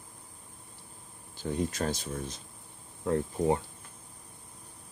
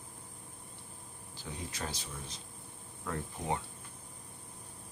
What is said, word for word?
So heat transfer is very poor.